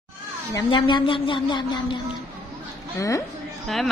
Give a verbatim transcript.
Nhâm nhâm nhâm nhâm nhâm nhâm nhâm nhâm. Ừ? Thôi mà